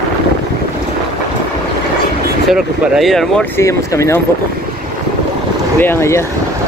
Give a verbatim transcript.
Solo que para ir al mall sí hemos caminado un poco. Vean allá.